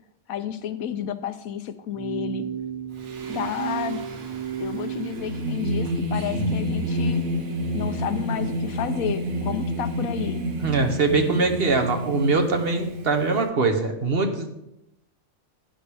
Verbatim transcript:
a gente tem perdido a paciência com ele, tá? Eu vou te dizer que tem dias que parece que a gente não sabe mais o que fazer. Como que tá por aí? É, sei bem como é que é. O meu também tá a mesma coisa. Muito